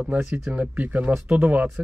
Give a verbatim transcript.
относительно пика на сто двадцать.